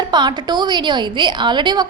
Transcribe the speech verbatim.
Part two video ఇది. Already ఒక